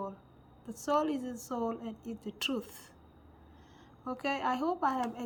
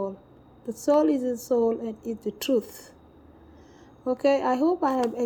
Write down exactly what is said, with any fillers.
The soul is the soul and is the truth. Okay, I hope I have